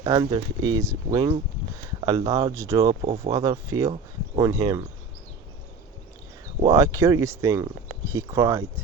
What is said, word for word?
under his wing, a large drop of water fell on him. "What a curious thing!" he cried.